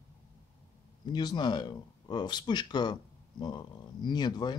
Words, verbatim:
не знаю, вспышка не двойная.